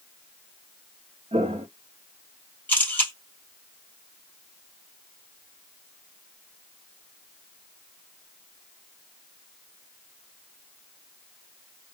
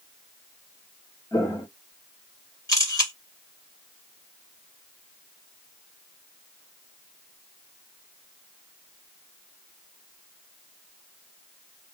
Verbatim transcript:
(no speech)